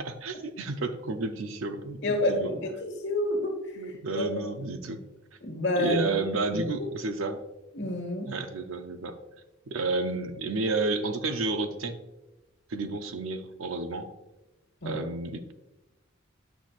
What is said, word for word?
Il n'y a pas de compétition, Il n'y a pas de effectivement. compétition. Donc, Euh, non, non, du tout. Et bah, euh, bah, du coup, c'est ça. Ouais, mhm. c'est ça, c'est ça. Euh, et mais euh, en tout cas, je retiens que des bons souvenirs, heureusement. Ouais. Euh,